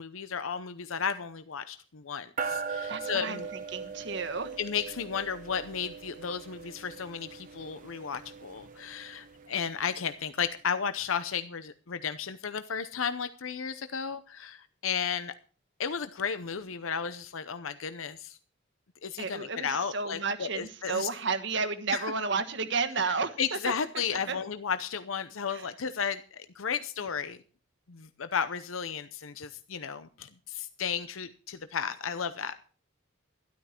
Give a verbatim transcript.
movies are all movies that I've only watched once. That's So what I'm it thinking too. it makes me wonder what made the, those movies for so many people rewatchable. And I can't think. Like I watched Shawshank Res- Redemption for the first time like three years ago, and it was a great movie. But I was just like, oh my goodness, is he It, gonna it get was out? so Like, much what and is so this? heavy. I would never want to watch it again though. Exactly. I've only watched it once. I was like, because I great story v- about resilience and just you know staying true to the path. I love that.